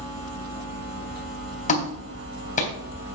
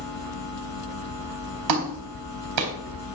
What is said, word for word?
(no speech)